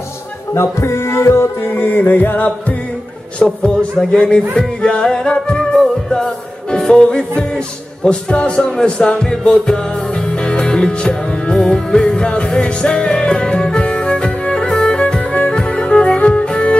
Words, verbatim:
Να πει ότι είναι για να πει στο φως να γεννηθεί για ένα τίποτα. Μη φοβηθείς πως φτάσαμε στα νύποτα. Γλυκιά μου μη χαθείς.